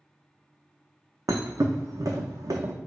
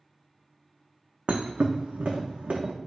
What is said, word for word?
(no speech)